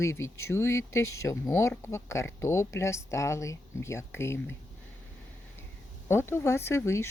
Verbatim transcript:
ви відчуєте, що морква, картопля стали м'якими. От у вас і вийшло.